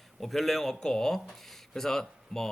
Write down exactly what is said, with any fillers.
뭐 별 내용 없고, 그래서 뭐